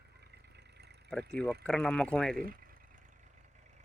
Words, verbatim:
ప్రతి ఒక్కరి నమ్మకం ఇది.